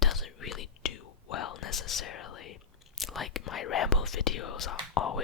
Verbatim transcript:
doesn't really do well necessarily. Like, my ramble videos are always